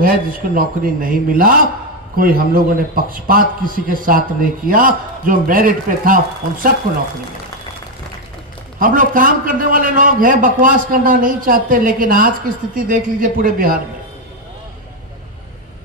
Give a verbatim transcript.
है जिसको नौकरी नहीं मिला, कोई हम लोगों ने पक्षपात किसी के साथ नहीं किया, जो मेरिट पे था उन सबको नौकरी मिली। हम लोग काम करने वाले लोग हैं, बकवास करना नहीं चाहते, लेकिन आज की स्थिति देख लीजिए पूरे बिहार में।